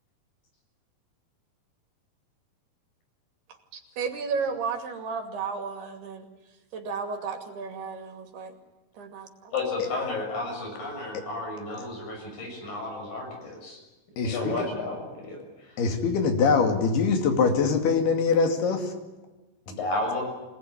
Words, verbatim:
Maybe they're watching a lot of Dawa, and then the Dawa got to their head and was like, they're not. Like, so Connor, uh, so Connor already knows the refutation of all those arguments. Hey, you don't watch Dawa video. Hey, speaking of Dawa, did you used to participate in any of that stuff? Dawa?